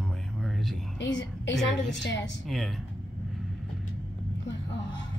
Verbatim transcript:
Wait, where is he? He's he's there under he the stairs. Yeah. Oh.